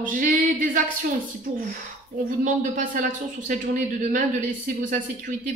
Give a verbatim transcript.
J'ai des actions ici pour vous. On vous demande de passer à l'action sur cette journée de demain, de laisser vos insécurités